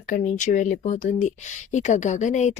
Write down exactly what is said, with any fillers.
అక్కడి నుంచి వెళ్ళిపోతుంది. ఇక గగన్ అయితే